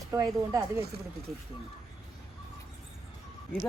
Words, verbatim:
ഇഷ്ടമായതുകൊണ്ട് അത് വെച്ച് പിടിപ്പിച്ചിരിക്കുന്നു. ഇത്